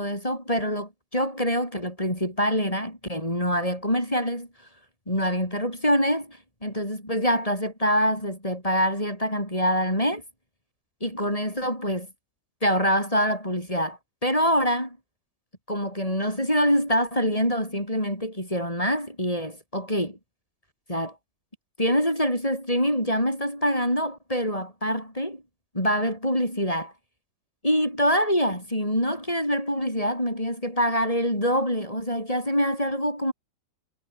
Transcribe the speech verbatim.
eso, pero lo, yo creo que lo principal era que no había comerciales, no había interrupciones, entonces pues ya tú aceptabas este, pagar cierta cantidad al mes y con eso pues te ahorrabas toda la publicidad. Pero ahora, como que no sé si no les estaba saliendo o simplemente quisieron más y es, ok, o sea, tienes el servicio de streaming, ya me estás pagando, pero aparte va a haber publicidad. Y todavía, si no quieres ver publicidad, me tienes que pagar el doble. O sea, ya se me hace algo como